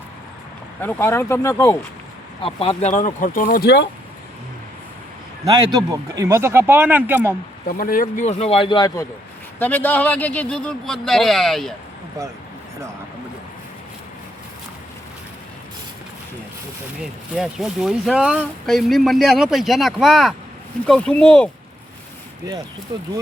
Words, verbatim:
એનું કારણ તમને કહું, આ પાંચ દાડાનો ખર્ચો ન થયો. ના એ તો એમાં તો કપાવાના ને કેમ? આમ તમને એક દિવસનો વાયદો આપ્યો હતો. તમે દસ વાગે કીધું હતું પોતદારે આવ્યા યાર. શું જોઈ છે કે એમની મંડ્યાનો પૈસા નાખવા એમ કહું છું હું. શું તો જોઈ